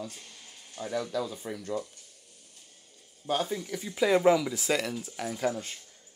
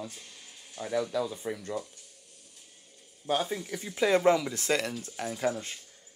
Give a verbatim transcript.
Alright, that, that was a frame drop. But I think if you play around with the settings and kind of